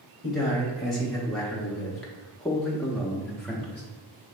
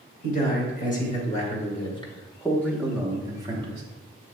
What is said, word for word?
He died as he had latter lived, wholly alone and friendless.